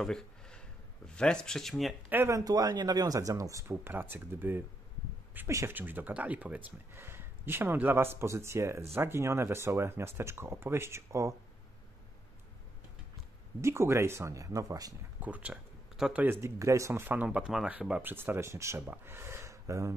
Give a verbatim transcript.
wesprzeć mnie, ewentualnie nawiązać ze mną współpracę, gdybyśmy się w czymś dogadali, powiedzmy. Dzisiaj mam dla Was pozycję Zaginione Wesołe Miasteczko. Opowieść o Dicku Graysonie. No właśnie, kurczę. Kto to jest Dick Grayson? Fanom Batmana chyba przedstawiać nie trzeba.